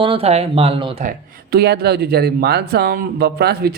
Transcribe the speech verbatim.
થાય, માલનો થાય. તો યાદ રાખજો, જ્યારે માલ સમ વપરાશ